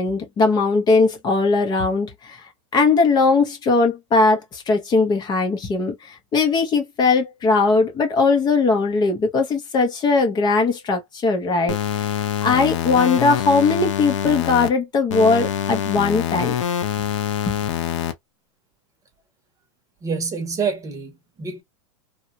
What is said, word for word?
and the mountains all around, and the long straight path stretching behind him. Maybe he felt proud but also lonely because it's such a grand structure, right? I wonder how many people guarded the wall at one time. Yes, exactly.